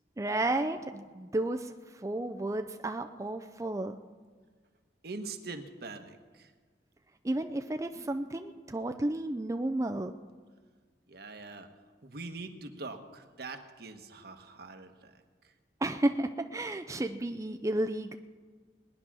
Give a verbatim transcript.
Right? Those four words are awful. Instant panic. Even if it is something totally normal. Yeah, yeah. We need to talk. That gives a heart attack. Should be illegal.